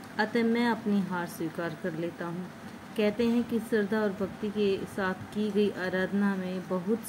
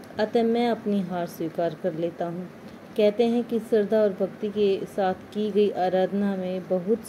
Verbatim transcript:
अतः मैं अपनी हार स्वीकार कर लेता हूँ। कहते हैं कि श्रद्धा और भक्ति के साथ की गई आराधना में बहुत